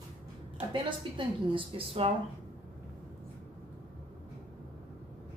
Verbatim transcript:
Apenas pitanguinhas, pessoal.